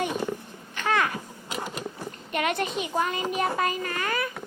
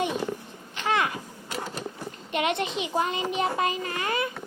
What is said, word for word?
ค่ะเดี๋ยวเราจะขี่กวางเรนเดียร์ไปนะ